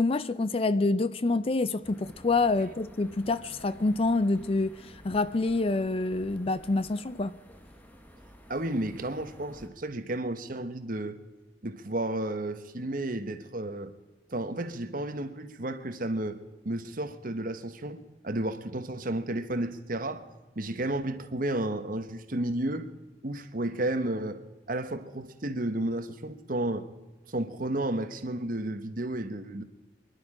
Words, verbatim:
Moi, je te conseillerais de documenter et surtout pour toi, euh, peut-être que plus tard, tu seras content de te rappeler euh, bah, ton ascension, quoi. Ah oui, mais clairement, je pense, c'est pour ça que j'ai quand même aussi envie de, de pouvoir euh, filmer et d'être. euh, Enfin, en fait, j'ai pas envie non plus, tu vois, que ça me, me sorte de l'ascension, à devoir tout le temps sortir mon téléphone, et cetera. Mais j'ai quand même envie de trouver un, un juste milieu où je pourrais quand même euh, à la fois profiter de, de mon ascension tout en, tout en prenant un maximum de, de vidéos et de, de